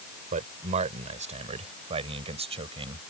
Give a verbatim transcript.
But Martin, I stammered, fighting against choking.